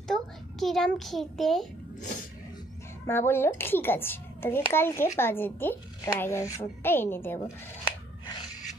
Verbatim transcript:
তো কিরাম খেতে। মা বললো ঠিক আছে, তোকে কালকে বাজার দিয়ে ড্রাগন ফ্রুটটা এনে দেবো।